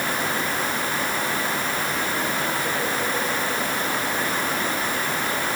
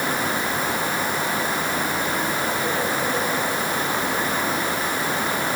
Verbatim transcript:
(no speech)